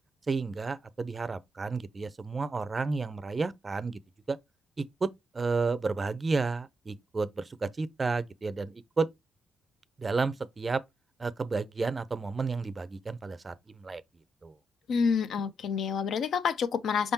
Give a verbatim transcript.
Sehingga atau diharapkan gitu ya semua orang yang merayakan gitu juga ikut, eee, berbahagia, ikut bersukacita gitu ya dan ikut dalam setiap, eee, kebahagiaan atau momen yang dibagikan pada saat Imlek gitu. Mmm, oke deh. Wah, berarti Kakak cukup merasa